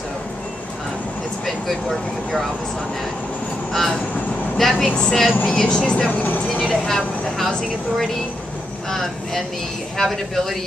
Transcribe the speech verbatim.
So um, it's been good working with your office on that. Um, that being said, the issues that we continue to have with the Housing Authority um, and the habitability